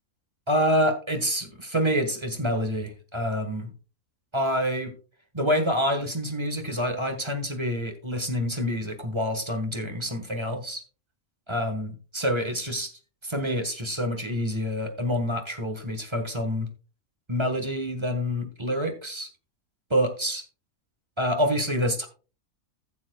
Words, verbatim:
Uh, it's for me, it's it's melody. Um, I the way that I listen to music is I I tend to be listening to music whilst I'm doing something else. Um, so it's just for me, it's just so much easier and more natural for me to focus on melody than lyrics. But uh, obviously, there's t